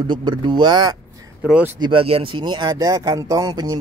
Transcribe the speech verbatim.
duduk berdua. Terus di bagian sini ada kantong penyimpanan